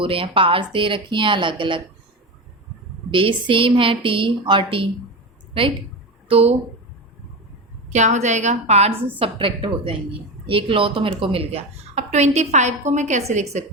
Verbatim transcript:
हो रहे हैं, पार्ट्स दे रखे हैं अलग अलग, बेस सेम है टी और टी, राइट, तो क्या हो जाएगा, पार्ट्स सब्ट्रैक्ट हो जाएंगे। एक लॉ तो मेरे को मिल गया। अब ट्वेंटी फाइव को मैं कैसे लिख सकती हूँ,